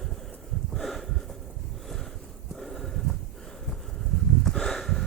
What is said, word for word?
(no speech)